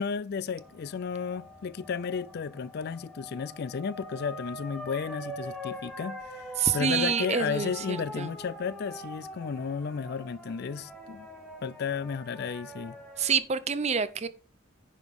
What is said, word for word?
no es de ese- eso no le quita mérito de pronto a las instituciones que enseñan, porque o sea, también son muy buenas y te certifican. Pero es verdad Sí, que a es muy veces invertir cierto. mucha plata sí es como no lo mejor, ¿me entendés? Falta mejorar ahí, sí. Sí, porque mira que